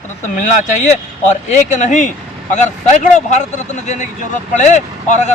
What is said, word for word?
रत्न मिलना चाहिए और एक नहीं, अगर सैकड़ों भारत रत्न देने की जरूरत पड़े और अगर